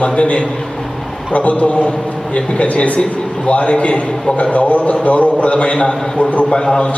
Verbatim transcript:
మందిని ప్రభుత్వము ఎంపిక చేసి వారికి ఒక గౌరవ గౌరవప్రదమైన కోటి రూపాయల